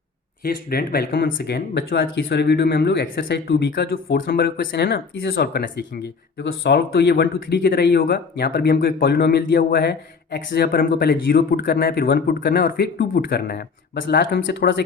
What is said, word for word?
हे student, welcome once again. बच्चों, आज की इस वाले वीडियो में हम लोग एक्सरसाइज टू बी का जो फोर्थ नंबर का क्वेश्चन है ना, इसे सॉल्व करना सीखेंगे। देखो, सॉल्व तो ये वन टू थ्री की तरह ही होगा। यहाँ पर भी हमको एक पॉलिनोमियल दिया हुआ है। एक्स जगह पर हमको पहले जीरो पुट करना है, फिर वन पुट करना है और फिर टू पुट करना है। बस लास्ट में हमसे थोड़ा सा